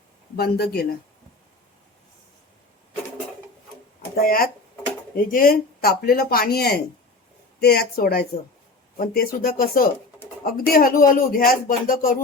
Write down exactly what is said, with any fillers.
बंद केलं. आता यात हे जे तापलेलं पाणी आहे ते यात सोडायचं. पण ते सुद्धा कसं, अगदी हळूहळू गॅस बंद करून